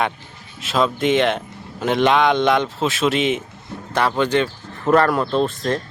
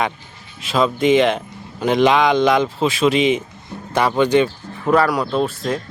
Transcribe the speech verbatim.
আর সব দিয়ে মানে লাল লাল ফুসুরি তারপর যে ফুরার মতো উঠছে